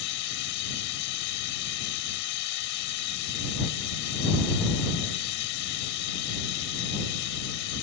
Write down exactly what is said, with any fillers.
(no speech)